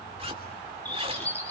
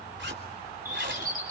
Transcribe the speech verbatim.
(no speech)